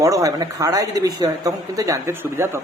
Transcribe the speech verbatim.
বড় হয়, মানে খাড়ায় যদি বেশি হয় তখন কিন্তু যান্ত্রিক সুবিধা